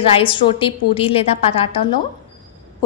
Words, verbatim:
rice రోటీ, పూరి లేదా పరాటాలో